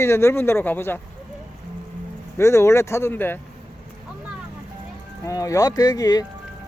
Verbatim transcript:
이제 넓은 데로 가보자. 너희들 원래 타던데. 엄마랑 같이? 어, 요 앞에 여기